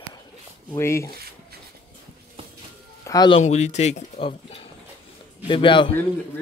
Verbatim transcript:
We. How long will it take? Of maybe really, I'll. Really, really